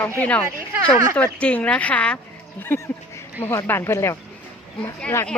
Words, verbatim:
พี่น้องชมตัวจริงนะคะมาหอดบ้านเพิ่นแล้วหลัก